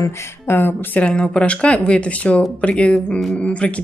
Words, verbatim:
стирального порошка, вы это все прокипятите,